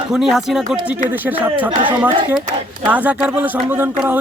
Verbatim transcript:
খুনি হাসিনা কর্তৃক এদেশের ছাত্র সমাজকে রাজাকার বলে সম্বোধন করা